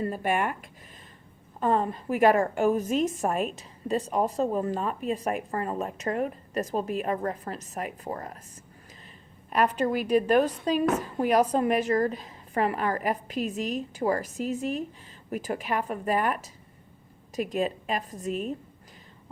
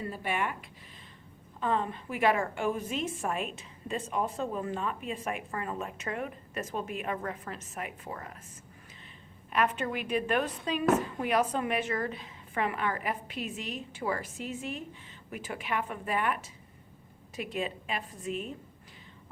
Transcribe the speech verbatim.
in the back. Um, we got our O Z site. This also will not be a site for an electrode. This will be a reference site for us. After we did those things, we also measured from our F P Z to our C Z. We took half of that to get F Z.